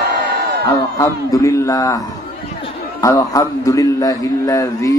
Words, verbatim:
Alhamdulillah, alhamdulillahilladzi